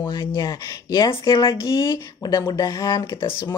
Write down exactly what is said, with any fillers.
semuanya. Ya, sekali lagi mudah-mudahan kita semua